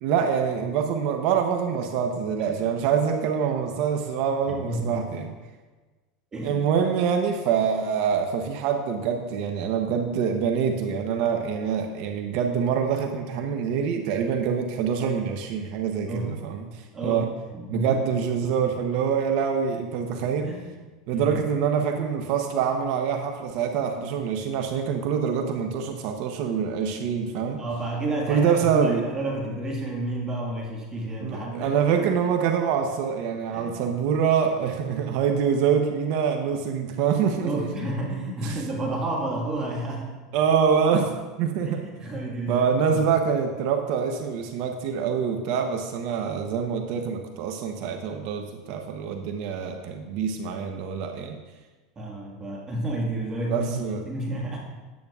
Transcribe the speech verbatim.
لا يعني باخد م- بعرف اخد مصلحتي، متقلقش، انا مش عايز اتكلم عن مصلحتي بس بعرف اخد مصلحتي يعني. المهم يعني ف... ففي حد بجد يعني انا بجد بنيته يعني انا يعني يعني بجد مره دخلت امتحان من غيري تقريبا جابت حداشر من عشرين حاجه زي كده، اه. فاهم؟ اللي هو اه. بجد مش هزار، فاللي هو يا لهوي انت متخيل؟ لدرجه ان انا فاكر ان الفصل عملوا عليها حفله ساعتها حداشر من عشرين عشان هي كان كل درجات تمنتاشر تسعتاشر عشرين، فاهم؟ اه، فكده كل ده ساعتها قالوا لك بسببي. قالوا لك كنت بتغش من مين بقى وما غششتيش الامتحان ده. انا فاكر ان هم كتبوا على الص... يعني على السبوره هايدي وزاوت مينا لوسنج، فاهم؟ اوف. ده فضحوها فضحوها يعني. اه. هايدي وزوجة. فالناس بقى كانت رابطة اسمي باسمها كتير قوي وبتاع، بس انا زي ما قلت لك انا كنت اصلا ساعتها متجوز وبتاع، فاللي هو الدنيا كانت بيس معايا اللي هو لا يعني. فاهمك بقى. هايدي وزوجة مين بس لوسنج.